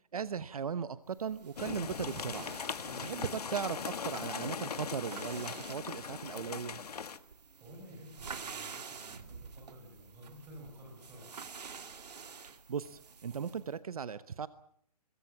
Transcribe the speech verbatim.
اعزل الحيوان مؤقتا وكلم بيطري بسرعة. تحب طب تعرف أكتر عن علامات الخطر ولا خطوات الإسعاف الأولوية؟ هو انا ايه الخطر اللي بيبقى ظاهر فين الخطر بسرعه؟ بص، أنت ممكن تركز على ارتفاع